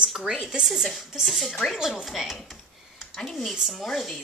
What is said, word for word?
It's great. This is a this is a great little thing. I'm gonna need some more of these.